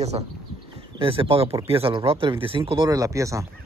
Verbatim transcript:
pieza. Eh, se paga por pieza. Los Raptor, veinticinco dólares la pieza.